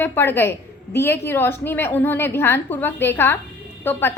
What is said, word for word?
में पड़ गए। दिए की रोशनी में उन्होंने ध्यानपूर्वक देखा तो पता